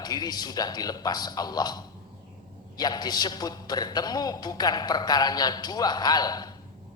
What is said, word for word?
diri sudah dilepas Allah. Yang disebut bertemu bukan perkaranya dua hal.